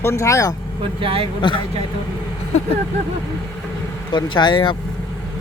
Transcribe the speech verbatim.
คนใช้เหรอคนใช้คนใช้ใช้ทุนคนใช้ครับ